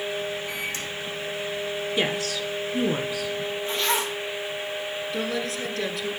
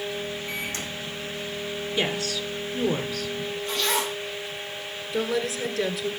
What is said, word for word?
Yes, yours. Don't let his head down too